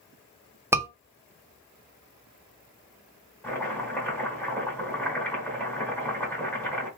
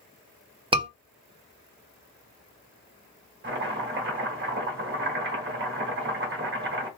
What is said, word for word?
(no speech)